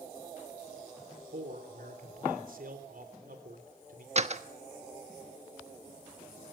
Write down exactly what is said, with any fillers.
Four American planes sailed off from the port to meet them.